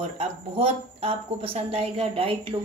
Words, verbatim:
और अब बहुत आपको पसंद आएगा। डाइट लोग